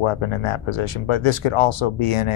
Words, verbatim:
weapon in that position, but this could also be in